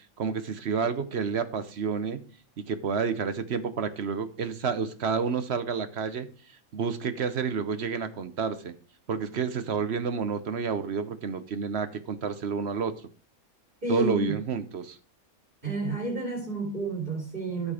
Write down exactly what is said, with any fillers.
como que se escriba algo que a él le apasione y que pueda dedicar ese tiempo para que luego él, sa- pues, cada uno salga a la calle, busque qué hacer y luego lleguen a contarse, porque es que se está volviendo monótono y aburrido porque no tiene nada que contárselo uno al otro, todo lo Sí, viven juntos. eh, ahí tenés un punto, sí, me